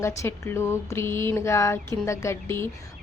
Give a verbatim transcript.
చెట్లు గ్రీన్గా కింద గడ్డి